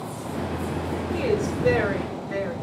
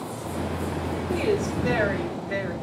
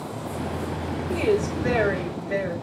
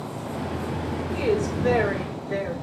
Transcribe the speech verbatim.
He is very, very